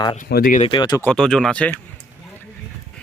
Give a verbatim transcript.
আর ওইদিকে দেখতে পাচ্ছ কতজন আছে।